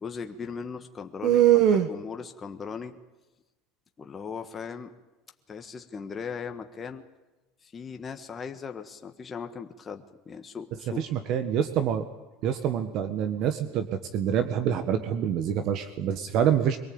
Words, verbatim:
جزء كبير منه اسكندراني، حتى مم. الجمهور اسكندراني. واللي هو فاهم، تحس اسكندرية هي مكان فيه ناس عايزة بس مفيش أماكن بتخدم، يعني سوق بس سوق مفيش مكان يا اسطى، ما يا اسطى ما انت الناس بتاعت اسكندريه بتحب الحفلات وتحب المزيكا فشخ، بس فعلا مفيش